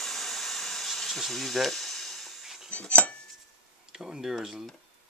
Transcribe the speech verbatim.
Just leave that. Don't undo as